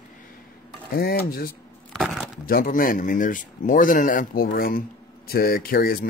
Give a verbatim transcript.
And just dump them in. I mean, there's more than enough room to carry as many